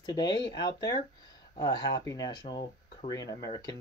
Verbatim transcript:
today out there. Uh, happy National Korean American